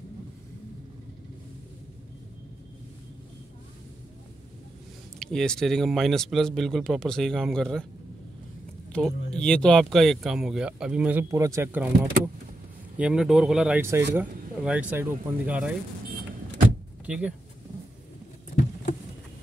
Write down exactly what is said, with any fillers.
ये steering minus plus बिल्कुल proper सही काम कर रहा है। तो ये तो आपका एक काम हो गया। अभी मैं से पूरा चेक कराऊंगा आपको। ये हमने डोर खोला राइट साइड का, राइट साइड ओपन दिखा रहा है, ठीक है।